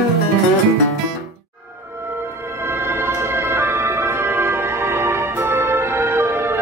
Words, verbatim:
(no speech)